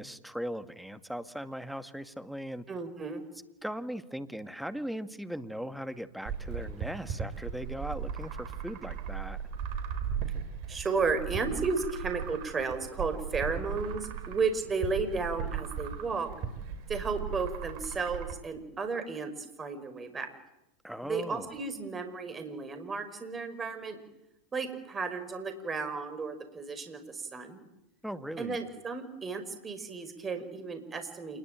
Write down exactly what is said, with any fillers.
this trail of ants outside my house recently, and Mhm. it's got me thinking, how do ants even know how to get back to their nest after they go out looking for food like that? Sure, ants use chemical trails called pheromones, which they lay down as they walk to help both themselves and other ants find their way back. They also Oh, use memory and landmarks in their environment, like patterns on the ground or the position of the sun. oh, And really? then some ant species can even estimate